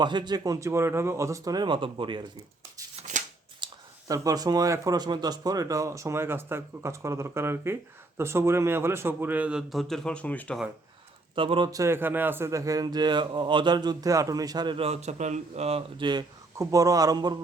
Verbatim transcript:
পাশের যে কঞ্চি পর এটা হবে অধস্তনের মাতব্বরী আর কি। তারপর সময় এক ফোর সময় দশ ফোর, এটা সময় কাজ কাজ করা দরকার আর কি। তো সবুরে মেয়া ফলে সবুরে ধৈর্যের ফল সুমিষ্ট হয়। তারপর হচ্ছে এখানে আছে দেখেন যে অজার যুদ্ধে আটনি সার, এটা হচ্ছে আপনার যে খুব বড় আড়ম্বর